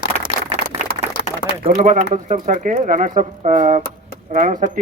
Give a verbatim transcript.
ধন্যবাদ আন্তর্জাতিক স্যারকে। Runners up runners up